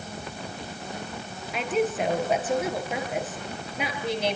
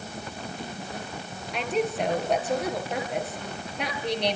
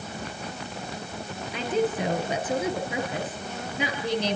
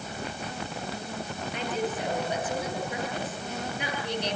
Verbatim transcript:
I did so, but to little purpose, not being able